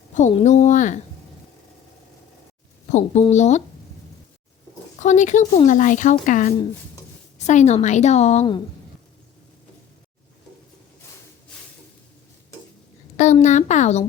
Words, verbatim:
ผงนัวผงปรุงรสคนให้เครื่องปรุงละลายเข้ากันใส่หน่อไม้ดองเติมน้ำเปล่าลง